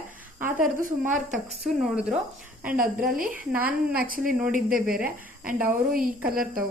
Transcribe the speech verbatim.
ಆ ಥರದ್ದು ಸುಮಾರು ತಗ್ಸು ನೋಡಿದ್ರು. ಆ್ಯಂಡ್ ಅದರಲ್ಲಿ ನಾನು ಆ್ಯಕ್ಚುಲಿ ನೋಡಿದ್ದೇ ಬೇರೆ, ಆ್ಯಂಡ್ ಅವರು ಈ ಕಲರ್ ತಗೋ